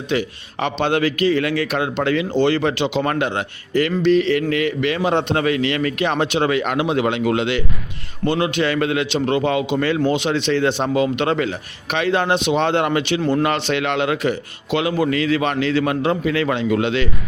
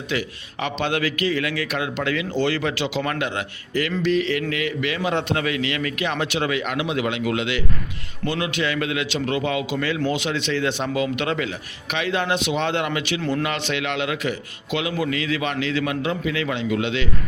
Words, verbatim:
அப்பதவிக்கு இலங்கை கடற்படையின் ஓய்வு பெற்ற கொமாண்டர் எம் பி என் ஏ பேமரத்னவை நியமிக்க அமைச்சரவை அனுமதி வழங்கியுள்ளது. முன்னூற்றி ஐம்பது லட்சம் ரூபாவுக்கு மேல் மோசடி செய்த சம்பவம் தொடர்பில் கைதான சுகாதார அமைச்சின் முன்னாள் செயலாளருக்கு கொழும்பு நீதிவான் நீதிமன்றம் பிணை வழங்கியுள்ளது.